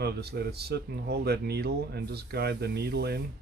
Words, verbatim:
I'll just let it sit and hold that needle and just guide the needle in.